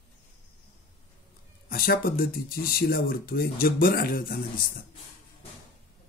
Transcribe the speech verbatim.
अशा पद्धतीची शिलावर्तुळे जगभर आढळताना दिसतात.